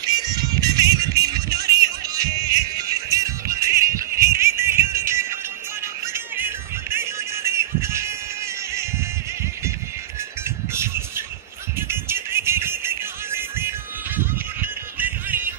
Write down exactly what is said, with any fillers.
(no speech)